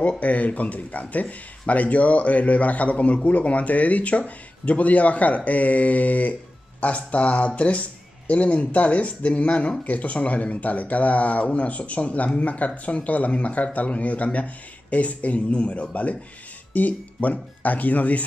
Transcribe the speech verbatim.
el contrincante. Vale, yo eh, lo he barajado como el culo, como antes he dicho. Yo podría bajar eh, hasta tres elementales de mi mano, que estos son los elementales. Cada uno son, son las mismas cartas, son todas las mismas cartas, lo único que cambia es el número, ¿vale? Y bueno, aquí nos dice